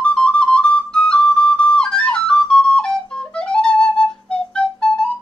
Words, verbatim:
(no speech)